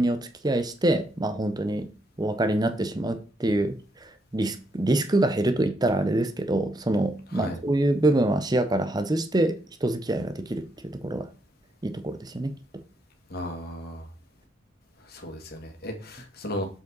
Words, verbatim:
にお付き合いして、まあ本当にお別れになってしまうっていうリスク、リスクが減ると言ったらあれですけど、その、まあはい。こういう部分は視野から外して人付き合いができるっていうところはいいところですよね、きっと。ああ、そうですよね。え、その